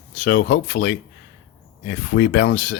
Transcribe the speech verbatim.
So hopefully, if we balance